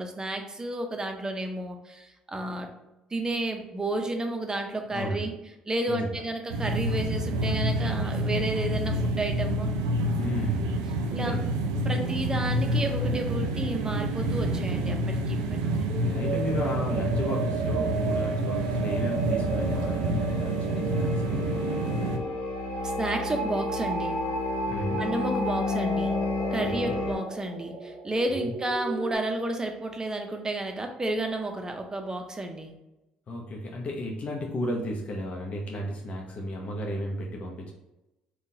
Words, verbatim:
Snacks ఒక దాంట్లోనేమో ఆహ్, తినే భోజనం ఒక దాంట్లో కర్రీ, అవునండి. లేదు అంటే నిజంగా. గనక కర్రీ వేసేసుంటే గనక వేరేదేదన్నా ఫుడ్ ఐటెము. ఇలా అయితే ప్రతి దానికి ఒక్కొక్కటి, ఒక్కొక్కటి మారిపోతూ వచ్చాయండి అప్పటికి, ఇప్పటికి. అయితే మీరు ఆ లంచ్ బాక్స్‌లో లంచ్ బాక్స్‌లో ఏమేమి తీసుకువెళ్ళేవారు? లంచ్‌ని, స్నాక్స్‌ని? స్నాక్స్ ఒక బాక్స్ అండి. హ్మ్. అన్నం ఒక బాక్స్ అండి. కర్రీ ఒక బాక్స్ అండి. లేదు ఇంకా మూడు అరలు గూడా సరిపోవట్లేదనుకుంటే గనక పెరుగన్నం ఒక ర ఒక బాక్స్ అండి. ఓకే. ఓకే. అంటే ఎట్లాంటి కూరలు తీసుకెళ్ళేవారండి? ఎట్లాంటి స్నాక్స్ మీ అమ్మగారు ఏమేమి పెట్టి పంపించారు?